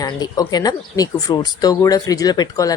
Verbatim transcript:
అండి. ఓకేనా, మీకు ఫ్రూట్స్తో కూడా ఫ్రిడ్జ్లో పెట్టుకోవాలి